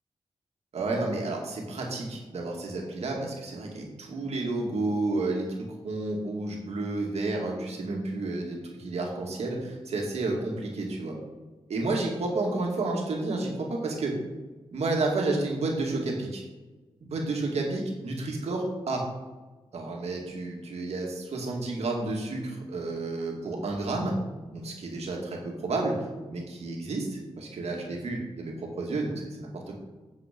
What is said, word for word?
Ah ouais, non, mais alors c'est pratique d'avoir ces applis-là parce que c'est vrai qu'avec tous les logos, heu, les trucs ronds, rouges, bleus, verts, heu, tu sais même plus, heu, le truc il est arc-en-ciel, c'est assez, heu, compliqué, tu vois? Et moi j'y crois pas encore une fois, hein, je te le dis, hein, j'y crois pas parce que moi la dernière fois j'ai acheté une boîte de choc à pic. Boîte de choc à pic, Nutri-Score A. Alors mais tu tu il y a soixante-dix grammes de sucre, heu, pour un gramme, donc ce qui est déjà très peu probable, mais qui existe parce que là je l'ai vu de mes propres yeux, donc c'est c'est n'importe quoi.